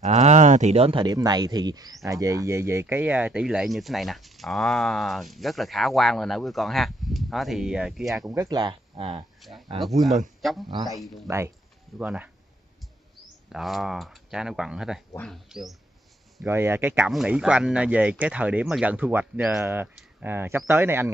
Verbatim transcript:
À, thì đến thời điểm này thì à, về về về cái tỷ lệ như thế này nè, đó, rất là khả quan rồi nè quý con ha. Đó thì Kia cũng rất là à, à, vui mừng. Chống đó, đây luôn. Đây quý con nè, đó trái nó quằn hết rồi. Wow. Rồi cái cảm nghĩ của anh về cái thời điểm mà gần thu hoạch à, à, sắp tới này anh